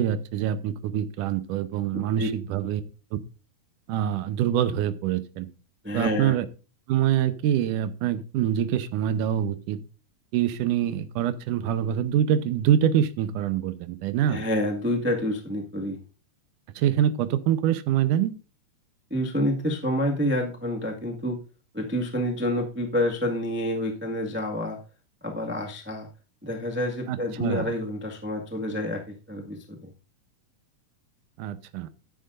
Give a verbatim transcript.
যাচ্ছে যে আপনি খুবই ক্লান্ত এবং জি। মানসিকভাবে একটু আ দুর্বল হয়ে পড়েছেন। তো আপনার হ্যাঁ। সময় আরকি আপনার একটু নিজেকে সময় দেওয়া উচিত। টিউশনি করাচ্ছেন ভালো কথা। দুই টা টি দুই টা টিউশনি করান বললেন, তাই না? হ্যাঁ, দুই টা টিউশনি করি। আচ্ছা এখানে কতক্ষণ করে সময় দেন? টিউশনিতে সময় দেই এক ঘন্টা। কিন্তু ওই টিউশনির জন্য প্রিপারেশন নিয়ে ওইখানে যাওয়া, আবার আসা। দেখা যায় যে প্রায় আচ্ছা, দুই আড়াই ঘন্টা সময় চলে যায় একেকটার পিছনে। আচ্ছা।